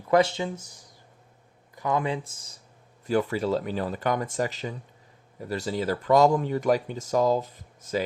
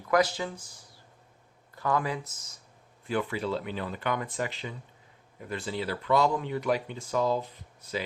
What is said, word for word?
Questions, comments, feel free to let me know in the comments section. If there's any other problem you would like me to solve, say